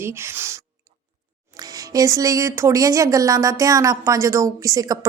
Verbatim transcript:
ਇਸ ਲਈ ਥੋੜ੍ਹੀਆਂ ਜਿਹੀਆਂ ਗੱਲਾਂ ਦਾ ਧਿਆਨ ਆਪਾਂ ਜਦੋਂ ਕਿਸੇ ਕੱਪੜੇ